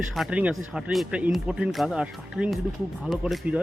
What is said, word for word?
shuttering আছে, shuttering একটা important কাজ, আর শাটারিং যদি খুব ভালো করে ফিট হয়